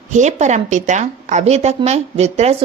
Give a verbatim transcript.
हे परमपिता, अभी तक मैं वित्रस